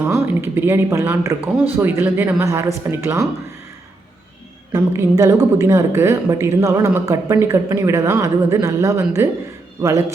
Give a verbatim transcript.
இன்றைக்கி பிரியாணி பண்ணலான் இருக்கோம். ஸோ இதுலேருந்தே நம்ம ஹார்வெஸ்ட் பண்ணிக்கலாம். நமக்கு இந்த அளவுக்கு புதினா இருக்குது, பட் இருந்தாலும் நம்ம கட் பண்ணி கட் பண்ணி விட தான் அது வந்து நல்லா வந்து வளர்ச்சி